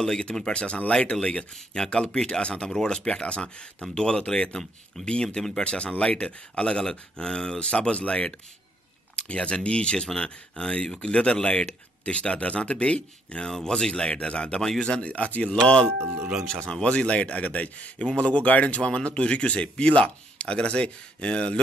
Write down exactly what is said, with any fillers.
लगित तिमन पे लाइट लगित या कल पिठ आसान तम रोडस पे आसान तम दोल त्रित तम बीम तिमन पे आसान लाइट अलग अलग सब्ज लाइट या जन नीच वन लेदर लाइट तथा दजान तो बे वजज लाइट दजान दपान यह जन अत लाल रंग वजज लाइट अगर दज इमो मतलब गो गाड़ियों वन तुम रुकियो से पीला अगर हसा